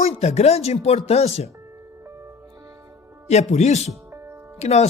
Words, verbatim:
muita grande importância. E é por isso que nós